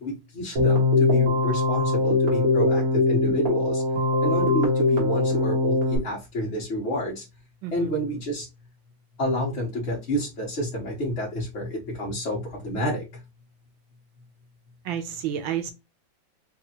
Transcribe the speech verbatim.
we teach them to be responsible, to be proactive individuals, and not really to be ones who are only after these rewards. And Mm-hmm. when we just allow them to get used to that system, I think that is where it becomes so problematic. I see. I